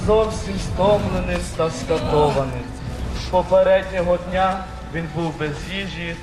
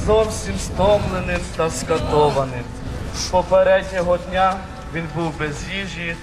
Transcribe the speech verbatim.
Зовсім стомленим та скатованим. З попереднього дня він був без їжі